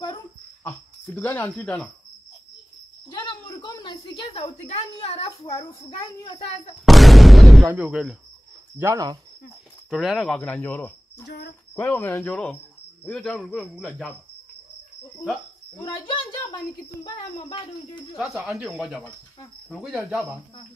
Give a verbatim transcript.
Kwaru. Ah, kitu gani anti tena? Jana mlikuwa mnasikia sauti gani hiyo halafu harufu gani hiyo sasa? Niambie ukweli. Jana hmm. tulienda kwa kina Njoro. Njoro. Kwa hiyo mwana Njoro, hiyo tena ulikuwa unakula jaba. Unajua njaba ni kitu mbaya ama bado unajua? Sasa anti ngoja basi. Tulikuja jaba.